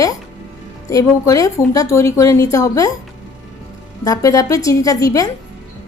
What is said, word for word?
তো এইভাবে করে ফোমটা তৈরি করে নিতে হবে। ধাপে ধাপে চিনিটা দিবেন।